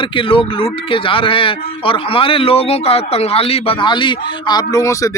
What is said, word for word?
के लोग लूट के जा रहे हैं और हमारे लोगों का तंगहाली बदहाली आप लोगों से